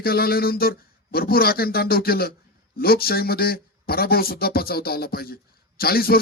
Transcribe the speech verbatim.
आल्यानंतर भरपूर आकांड तांडव केलं. लोकशाहीमध्ये पराभव सुद्धा पचवता आला पाहिजे. चाळीस वर्ष